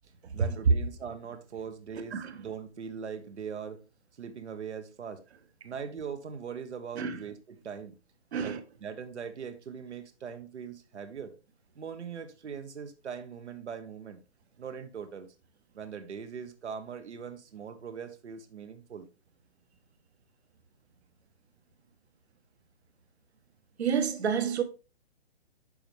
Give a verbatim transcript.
When routines are not forced, days don't feel like they are slipping away as fast. Night you often worries about wasted time, but that anxiety actually makes time feels heavier. Morning you experiences time moment by moment, not in totals. When the days is calmer, even small progress feels meaningful. Yes, that's so